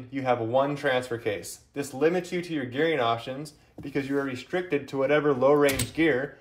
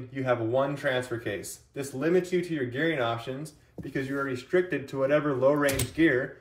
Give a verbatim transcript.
you have one transfer case. This limits you to your gearing options because you are restricted to whatever low range gear